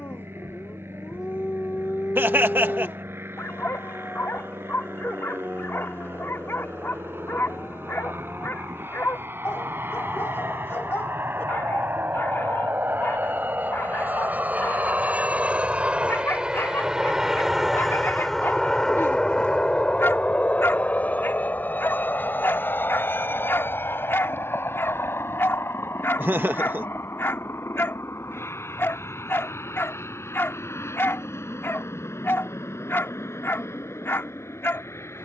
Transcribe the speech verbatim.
(no speech)